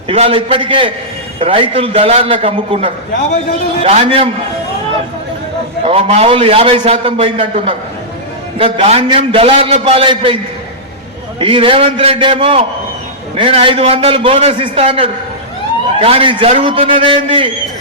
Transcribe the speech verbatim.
ఇవాళ ఇప్పటికే రైతులు దళారులకు అమ్ముకున్నారు ధాన్యం. మా వాళ్ళు యాభై శాతం పోయింది అంటున్నారు. ఇంకా ధాన్యం దళారుల పాలైపోయింది. ఈ రేవంత్ రెడ్డి ఏమో నేను ఐదు వందలు బోనస్ ఇస్తా అన్నాడు. కానీ జరుగుతున్నదేంది?